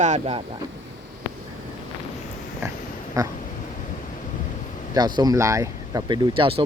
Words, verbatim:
บาทบาทบาทเจ้าส้มลายเราไปดูเจ้าส้ม